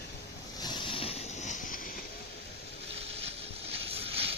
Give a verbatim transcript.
(no speech)